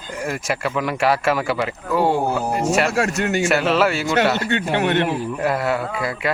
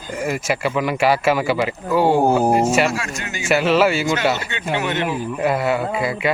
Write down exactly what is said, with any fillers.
ചക്കപ്പണ്ണം കാക്ക എന്നൊക്കെ പറയും. ഓ ചെള്ള വീങ്ങൂട്ടാ. Okay okay